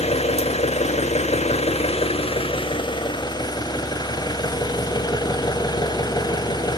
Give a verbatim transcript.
(no speech)